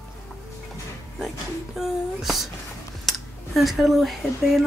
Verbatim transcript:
Nike does. I just got a little headband